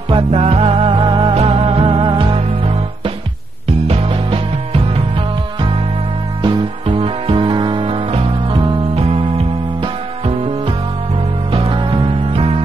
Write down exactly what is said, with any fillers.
patang.